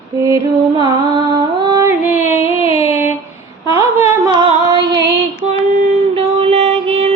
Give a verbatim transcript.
பெருமாளே அவமாயை கொண்டுலகில்